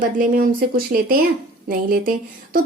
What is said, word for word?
बदले में उनसे कुछ लेते हैं? नहीं लेते। तो